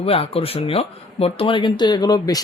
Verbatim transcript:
খুবই আকর্ষণীয়। বর্তমানে কিন্তু এগুলো বেশি